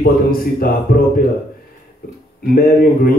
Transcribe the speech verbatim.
potencita a própria Marion Green.